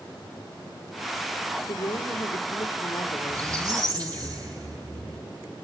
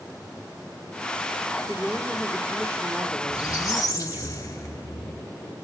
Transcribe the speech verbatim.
The role of a Republic rival in New Country.